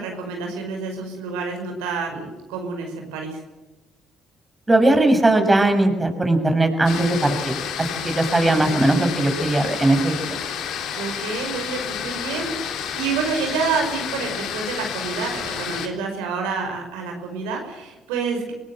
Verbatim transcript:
recomendaciones de esos lugares no tan comunes en París. Lo había revisado ya en inter por internet antes de partir, así que ya sabía más o menos lo que yo quería ver en ese libro. Okey, oye, pues muy bien. Y bueno, y ya así por después de la comida, bueno, yendo hacia ahora a a la comida, pues